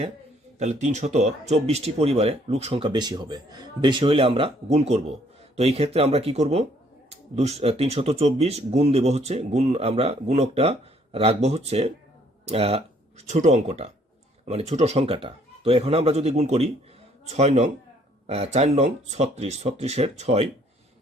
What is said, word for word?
তাহলে তিনশত চব্বিশটি পরিবারে লোক সংখ্যা বেশি হবে, বেশি হলে আমরা গুণ করব। তো এই ক্ষেত্রে আমরা কি করব, তিনশত চব্বিশ গুণ দেব হচ্ছে গুণ আমরা গুণকটা রাখবো হচ্ছে ছোট অঙ্কটা মানে ছোট সংখ্যাটা। তো এখন আমরা যদি গুণ করি ছয় নং চার নং ছত্রিশ, ছত্রিশের ছয়